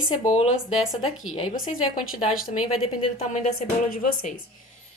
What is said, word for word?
cebolas dessa daqui. Aí vocês veem a quantidade também, vai depender do tamanho da cebola de vocês.